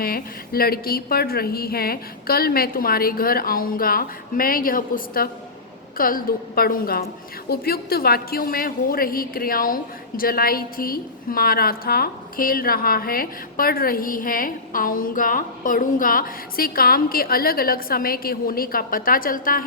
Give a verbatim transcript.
लड़की पढ़ रही है, कल मैं तुम्हारे घर आऊँगा, मैं यह पुस्तक कल पढ़ूँगा। उपयुक्त वाक्यों में हो रही क्रियाओं जलाई थी, मारा था, खेल रहा है, पढ़ रही है, आऊँगा, पढ़ूँगा से काम के अलग अलग समय के होने का पता चलता है।